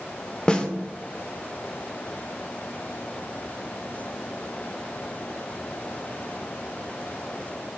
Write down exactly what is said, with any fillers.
(no speech)